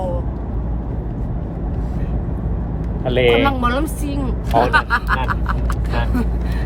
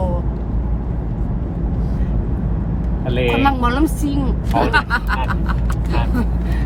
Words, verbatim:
ทะเลกำลังหมอลำซิ่ง